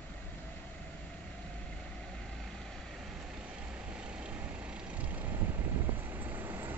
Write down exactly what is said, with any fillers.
(no speech)